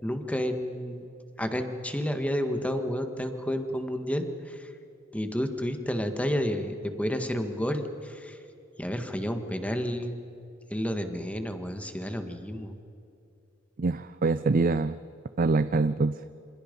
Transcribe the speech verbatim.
Nunca en, acá en Chile había debutado un weón tan joven para un mundial y tú estuviste a la talla de, de poder hacer un gol y haber fallado un penal es lo de menos, weón, si da lo mismo. Ya, voy a salir a, a dar la cara entonces.